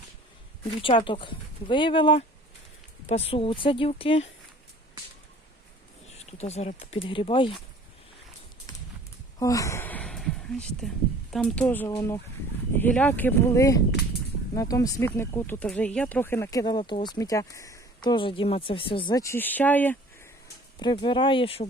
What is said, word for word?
Дівчаток вивела, пасуться дівки. Тут зараз підгрібає. О, бачите, там теж воно гіляки були на тому смітнику. Тут вже я трохи накидала того сміття. Теж Діма це все зачищає, прибирає, щоб